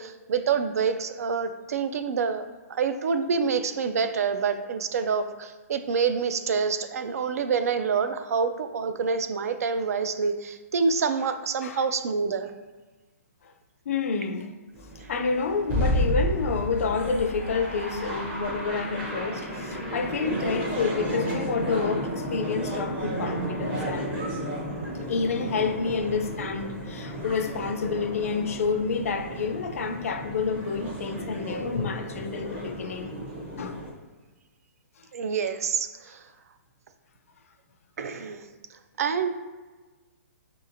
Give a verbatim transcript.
without breaks, uh, thinking the it would be makes me better, but instead of it made me stressed. And only when I learned how to organize my time wisely, things some, somehow smoother. Hmm. And you know, but even uh, with all the difficulties, uh, whatever I have faced, I feel grateful because you know what the work experience taught me confidence and even helped me understand responsibility and showed me that you know like I'm capable of doing things I never imagined in the beginning. Yes. And